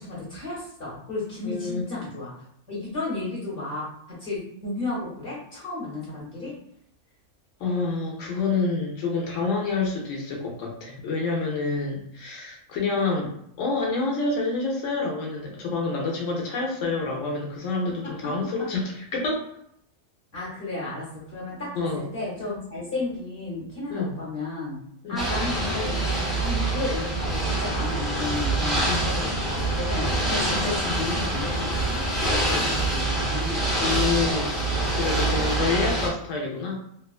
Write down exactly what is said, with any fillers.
맞아. 차였어. 그래서 기분이 진짜 안 음. 좋아. 이런 얘기도 막 같이 공유하고 그래? 처음 만난 사람끼리? 아 그거는 조금 당황해할 수도 있을 것 같아. 왜냐면은 그냥 "어 안녕하세요. 잘 지내셨어요?"라고 했는데 "저 방금 남자친구한테 차였어요."라고 하면 그 사람들도 좀 당황스럽지 않을까? 아, 그래, 알았어. 그러면 딱 봤을 어. 때 좀 잘생긴 캐나다 응. 오빠면, 아, 응. 나는 근데 아니, 그래, 이렇게 진짜 마음에 안 드니까 내가 나 진짜 지금 이렇게 말했잖아. 이렇게 얘기하면 되겠지. 오. 그래 너 좀 관리학과 스타일이구나.